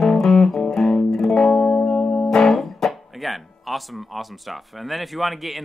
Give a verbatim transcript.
Again, awesome, awesome stuff. And then if you want to get in